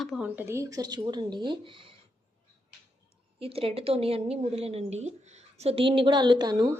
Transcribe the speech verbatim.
బాగుంటుంది. ఒకసారి చూడండి, ఈ థ్రెడ్తోని అన్ని ముడలేనండి. సో దీన్ని కూడా అల్లుతాను.